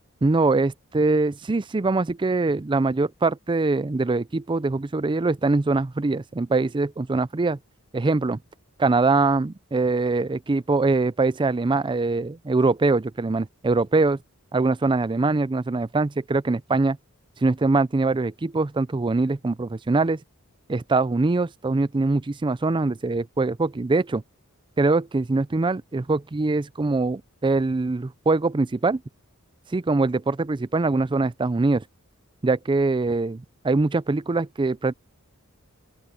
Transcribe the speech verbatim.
No, este, sí, sí, vamos a decir que la mayor parte de, de los equipos de hockey sobre hielo están en zonas frías, en países con zonas frías. Ejemplo, Canadá, eh, equipo, eh, países alema- eh, europeos, yo que alemanes, europeos, algunas zonas de Alemania, algunas zonas de Francia. Creo que en España, si no estoy mal, tiene varios equipos, tanto juveniles como profesionales. Estados Unidos, Estados Unidos tiene muchísimas zonas donde se juega el hockey. De hecho, creo que si no estoy mal, el hockey es como el juego principal, sí, como el deporte principal en algunas zonas de Estados Unidos, ya que hay muchas películas que